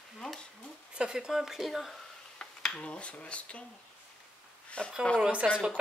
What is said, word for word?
Non, c'est bon. Ça fait pas un pli là? Non, ça va se tendre. Après, on, contre, ça se recolle.